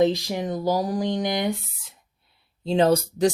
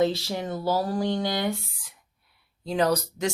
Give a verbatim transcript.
loneliness. You know, this